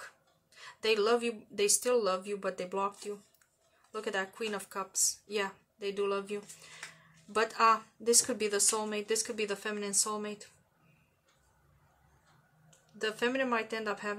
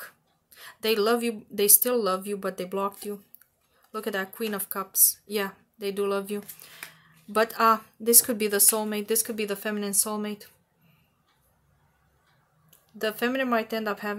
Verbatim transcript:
They love you. They still love you, but they blocked you. Look at that, Queen of Cups. Yeah, they do love you. But uh, this could be the soulmate. This could be the feminine soulmate. The feminine might end up having